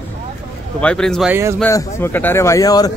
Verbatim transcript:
तो भाई प्रिंस भाई हैं इसमें, इसमें कटारे भाई हैं और